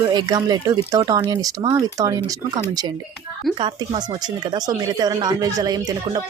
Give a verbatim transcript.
Egg omelette without onion ఇష్టమా, with onion ఇష్టమా comment చేయండి. కార్తీక మాసం వచ్చింది కదా, సో మీరైతే ఎవరైనా నాన్ వెజ్ అలా ఏం తినకుండా